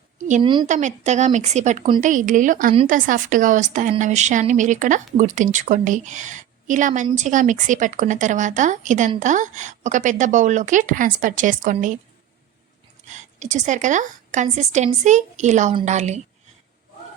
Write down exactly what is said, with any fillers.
ఎంత మెత్తగా మిక్సీ పట్టుకుంటే ఇడ్లీలు అంత సాఫ్ట్గా వస్తాయన్న విషయాన్ని మీరు ఇక్కడ గుర్తుంచుకోండి. ఇలా మంచిగా మిక్సీ పట్టుకున్న తర్వాత ఇదంతా ఒక పెద్ద బౌల్లోకి ట్రాన్స్ఫర్ చేసుకోండి. చూసారు కదా, కన్సిస్టెన్సీ ఇలా ఉండాలి.